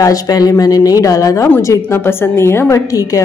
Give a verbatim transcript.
आज पहले मैंने नहीं डाला था, मुझे इतना पसंद नहीं है, बट ठीक है